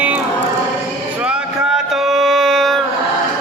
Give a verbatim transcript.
स्वाखातो